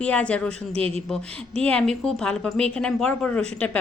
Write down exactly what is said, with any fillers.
পেঁয়াজ আর রসুন দিয়ে দিব, দিয়ে আমি খুব ভালোভাবে এখানে আমি বড় বড় রসুনটা